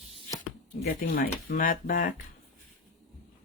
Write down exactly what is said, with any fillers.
Getting my mat back.